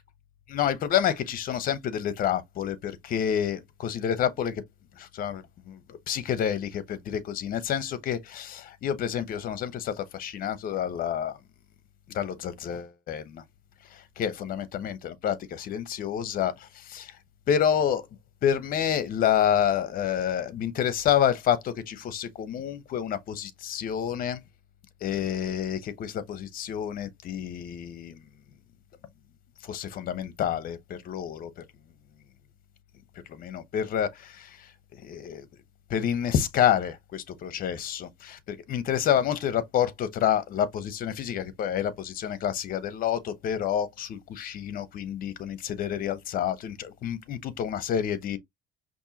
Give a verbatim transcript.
No, il problema è che ci sono sempre delle trappole, perché così delle trappole che cioè, psichedeliche, per dire così, nel senso che io, per esempio, sono sempre stato affascinato dalla- dallo zazen, che è fondamentalmente una pratica silenziosa, però per me la- eh, mi interessava il fatto che ci fosse comunque una posizione e che questa posizione ti fosse fondamentale per loro, per, perlomeno per, eh, per innescare questo processo. Perché mi interessava molto il rapporto tra la posizione fisica, che poi è la posizione classica del loto, però sul cuscino, quindi con il sedere rialzato, in- cioè, un- un- tutta una serie di